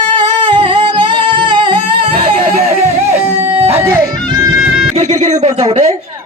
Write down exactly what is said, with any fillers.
रे गिर गिर गिर करता उठे